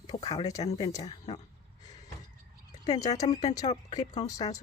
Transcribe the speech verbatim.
ภูเขาเลยจ้ะเพื่อนจ้ะเนาะเพื่อนจ้ะถ้าเพื่อนชอบคลิปของสาว